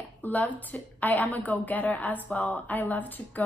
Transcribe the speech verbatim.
love to, I am a go-getter as well. I love to go